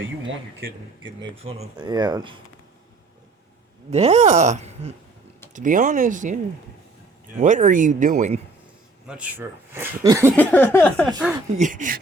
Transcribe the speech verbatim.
You want your kid to get made fun of. Yeah. Yeah. To be honest, yeah. yeah. What are you doing? Not sure.